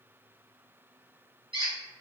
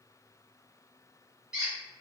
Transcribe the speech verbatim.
(no speech)